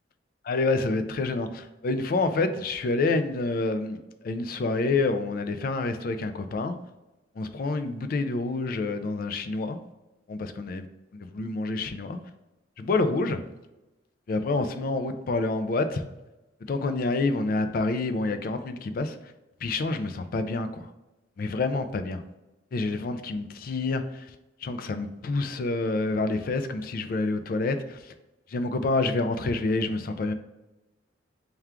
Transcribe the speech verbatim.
Allez, ouais, ça va être très gênant. Bah, une fois, en fait, je suis allé à une, euh, à une soirée, on allait faire un resto avec un copain. On se prend une bouteille de rouge euh, dans un chinois. Bon, parce qu'on avait, on a voulu manger chinois. Je bois le rouge, puis après, on se met en route pour aller en boîte. Le temps qu'on y arrive, on est à Paris, bon, il y a quarante minutes qui passent. Puis je sens, je me sens pas bien, quoi. Mais vraiment pas bien. Et j'ai les ventres qui me tirent, je sens que ça me pousse euh, vers les fesses, comme si je voulais aller aux toilettes. Je dis à mon copain, ah, je vais rentrer, je vais y aller, je me sens pas bien.